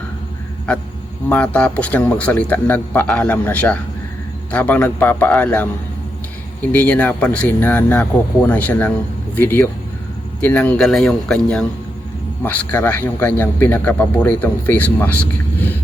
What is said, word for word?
At matapos niyang magsalita, nagpaalam na siya. Habang nagpapaalam, hindi niya napansin na nakukunan siya ng video. Tinanggal na yung kanyang maskara, yung kanyang pinakapaboritong face mask.